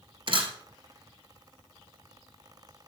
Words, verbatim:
(no speech)